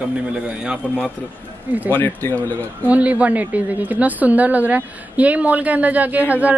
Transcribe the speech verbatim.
कम नहीं मिलेगा यहाँ पर, मात्र एक सौ अस्सी का मिलेगा, ओनली एक सौ अस्सी। देखिए कितना सुंदर लग रहा है। यही मॉल के अंदर जाके हजार